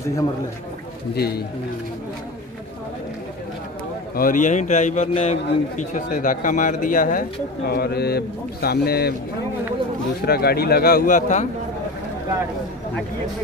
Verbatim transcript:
जी। और यही ड्राइवर ने पीछे से धक्का मार दिया है और सामने दूसरा गाड़ी लगा हुआ था।